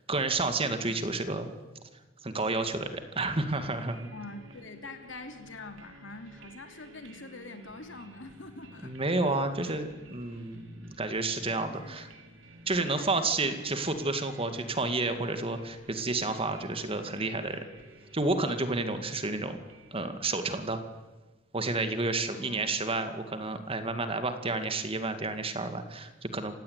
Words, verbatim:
个人上限的追求是个很高要求的人。嗯，对，大概是这样吧，好像好像说跟你说的有点高尚呢。没有啊，就是嗯，感觉是这样的，就是能放弃就富足的生活去创业，或者说有自己想法，这个是个很厉害的人。就我可能就会那种是属于那种呃守成的。我现在一个月十一年十万，我可能哎慢慢来吧，第二年十一万，第二年十二万，就可能